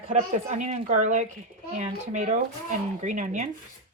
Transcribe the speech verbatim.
Cut up this onion and garlic and tomato and green onion.